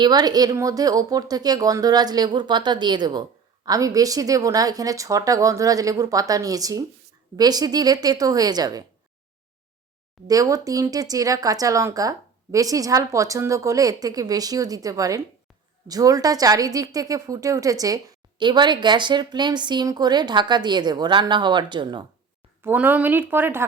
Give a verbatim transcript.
এবার এর মধ্যে ওপর থেকে গন্ধরাজ লেবুর পাতা দিয়ে দেব। আমি বেশি দেব না, এখানে ছটা গন্ধরাজ লেবুর পাতা নিয়েছি, বেশি দিলে তেতো হয়ে যাবে। দেব তিনটে চেরা কাঁচা লঙ্কা, বেশি ঝাল পছন্দ করলে এর থেকে বেশিও দিতে পারেন। ঝোলটা চারিদিক থেকে ফুটে উঠেছে, এবারে গ্যাসের ফ্লেম সিম করে ঢাকা দিয়ে দেব রান্না হওয়ার জন্য। পনেরো মিনিট পরে ঢাকা